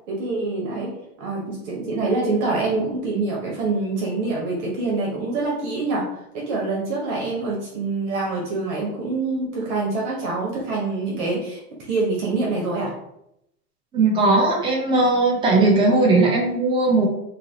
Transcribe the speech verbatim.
Thế thì đấy, ờ, chị chị thấy là chứng tỏ là em cũng tìm hiểu cái phần chánh niệm về cái thiền này cũng rất là kỹ nhỉ. Thế kiểu lần trước là em ở tr- làm ở trường là em cũng thực hành cho các cháu thực hành những cái thiền cái chánh niệm này rồi à? Ừ, có em ờ, tại vì cái hồi đấy là em mua một